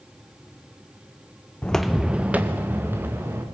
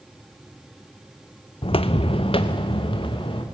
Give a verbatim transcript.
(no speech)